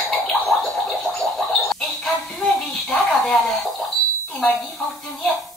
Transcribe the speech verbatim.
Ich kann fühlen, wie ich stärker werde. Die Magie funktioniert.